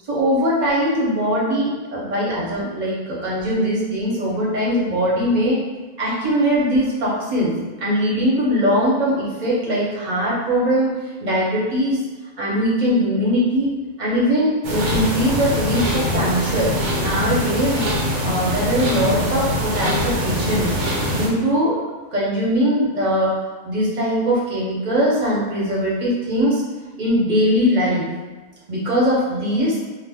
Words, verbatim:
So over time the body, uh, while assume, like uh, consume these things, over time the body may accumulate these toxins and leading to long term effect like heart problem, diabetes, and weakened immunity, and even increase the risk of cancer. Nowadays uh, there is a lot of cancer patient due to consuming the this type of chemicals and preservative things in daily life. Because of these,